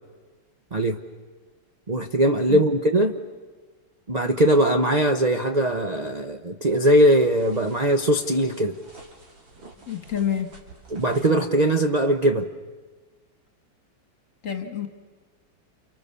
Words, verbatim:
عليهم، ورحت جاي مقلبهم كده. بعد كده بقى معايا زي حاجة، ت- زي بقى معايا صوص تقيل كده. تمام. وبعد كده رحت جاي نازل بقى بالجبن. تمام.